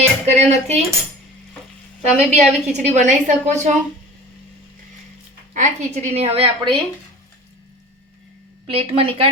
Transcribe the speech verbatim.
Add કર્યા નથી. તમે બી આવી ખીચડી બનાવી શકો છો. આ ખીચડીને હવે આપણે પ્લેટમાં નીકાળી